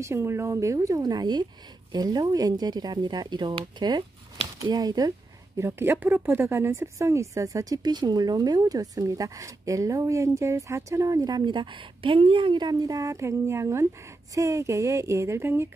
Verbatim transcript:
식물로 매우 좋은 아이 옐로우 엔젤이랍니다. 이렇게 이 아이들 이렇게 옆으로 뻗어가는 습성이 있어서 지피식물로 매우 좋습니다. 옐로우 엔젤 사천 원이랍니다. 백리향이랍니다. 백리향은 세 개의 얘들 백리